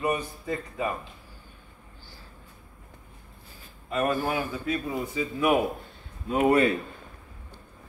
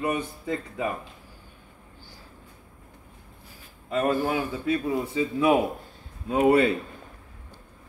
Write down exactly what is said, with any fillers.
close takedown. I was one of the people who said no, no way.